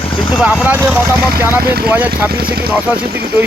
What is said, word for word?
কিন্তু আপনাদের মতামত জানাবেন দু হাজার ছাব্বিশে কি নওশাদ সিদ্দিকী